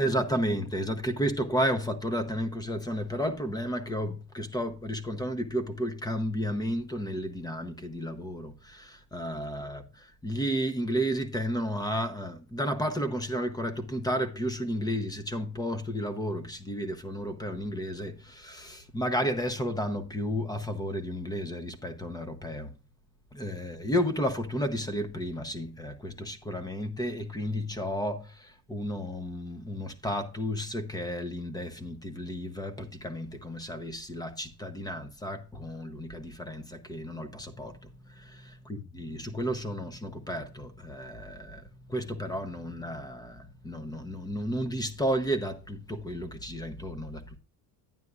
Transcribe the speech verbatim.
Esattamente, esatto, che questo qua è un fattore da tenere in considerazione, però il problema che, ho, che sto riscontrando di più è proprio il cambiamento nelle dinamiche di lavoro. Uh, gli inglesi tendono a, uh, da una parte lo considerano il corretto, puntare più sugli inglesi. Se c'è un posto di lavoro che si divide fra un europeo e un inglese, magari adesso lo danno più a favore di un inglese rispetto a un europeo. Eh, io ho avuto la fortuna di salire prima, sì, eh, questo sicuramente, e quindi ho uno, uno status che è l'indefinitive leave, praticamente come se avessi la cittadinanza, con l'unica differenza che non ho il passaporto. Quindi su quello sono, sono coperto. Eh, questo però non, non, non, non, non distoglie da tutto quello che ci gira intorno, da tutto